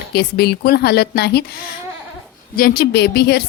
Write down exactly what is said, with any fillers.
केस बिलकुल हालत नाहीत. ज्यांची बेबी हेअर्स